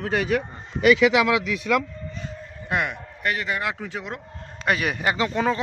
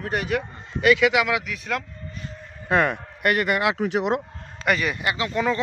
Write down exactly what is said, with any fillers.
এই যে এই ক্ষেতে আমরা দিয়েছিলাম। হ্যাঁ এই যে দেখেন একটু নিচে করো, এই যে একদম কোনো